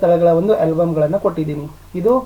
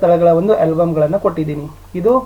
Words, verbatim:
ಸ್ಥಳಗಳ ಒಂದು ಆಲ್ಬಮ್ಗಳನ್ನು ಕೊಟ್ಟಿದ್ದೀನಿ. ಇದು